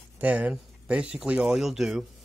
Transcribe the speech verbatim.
then basically all you'll do